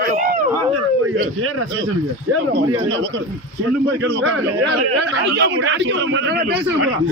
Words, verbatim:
சொல்லும் போது